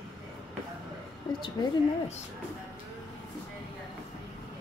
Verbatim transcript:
It's very nice.